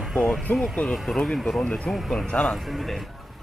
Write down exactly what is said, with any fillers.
중국 거도 들어오긴 들어오는데 중국 거는 잘 안 씁니다.